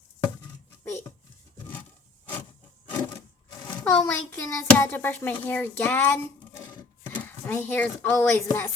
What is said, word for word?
Wait. Oh my goodness, I had to brush my hair again. My hair is always messy.